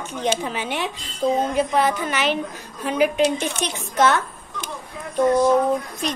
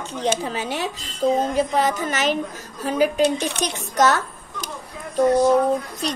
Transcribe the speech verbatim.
लिया था मैंने, तो मुझे पड़ा था नाइन हंड्रेड ट्वेंटी सिक्स का। तो